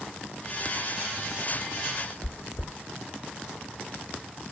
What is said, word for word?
(no speech)